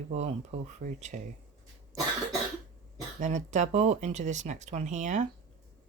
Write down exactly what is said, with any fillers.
and pull through two. Then a double into this next one here,